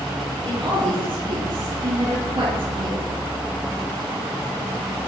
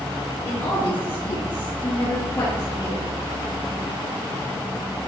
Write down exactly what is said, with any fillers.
In all these disputes he never quite succeeded.